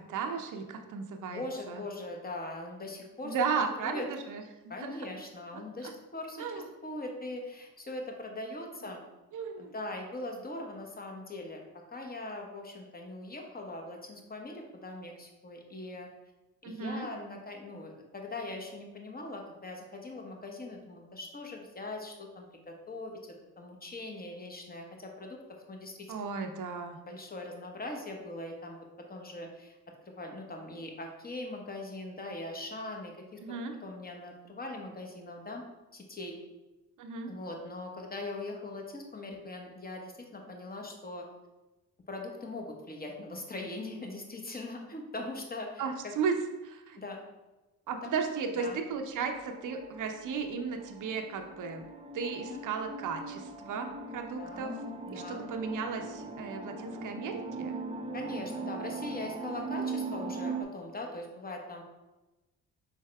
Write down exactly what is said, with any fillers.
Этаж или как это Боже называется? боже, да, он до сих пор Да, правильно существует. же? Конечно, он до сих пор существует, и всё это продаётся. Да, и было здорово на самом деле, пока я, в общем-то, не уехала в Латинскую Америку, да, в Мексику. И Мгм. я нака ну, тогда я ещё не понимала, когда я заходила в магазин и думала: "Да что же взять, что там приготовить?" Вот это мучение вечное. Хотя продуктов, ну, действительно Ой, да. большое разнообразие было. И там вот потом же открывали, ну, там и "Окей" магазин, да, и "Ашан", и каких только Мгм. потом не наоткрывали магазинов, да, сетей. Мгм. Вот, но когда я уехала в Латинскую Америку, я я действительно поняла, что продукты могут влиять на настроение, действительно. Потому что А, в как смыс Да. А Потому подожди, то есть да. ты, получается, ты в России именно тебе как бы ты искала качество продуктов, Да, и да. что-то поменялось, э, в Латинской Америке? Конечно, да. В России я искала качество уже потом, да, то есть бывает там